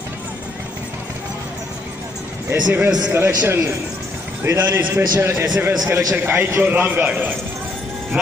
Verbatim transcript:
S F S collection, Vidani special S F S collection, Kaitlo Ramgarh.